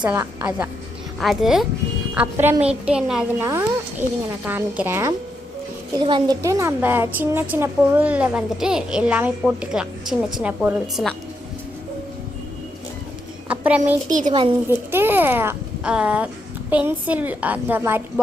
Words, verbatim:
அதுதான் அது. அப்புறமேட்டு என்னதுன்னா இருங்க நான் காமிக்கிறேன். இது வந்துட்டு நம்ம சின்ன சின்ன பொருளில் வந்துட்டு எல்லாமே போட்டுக்கலாம், சின்ன சின்ன பொருள்ஸ்லாம். அப்புறமேட்டு இது வந்துட்டு பென்சில் அந்த மாதிரி